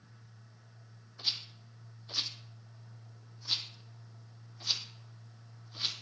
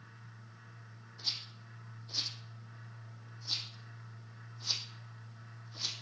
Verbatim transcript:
(no speech)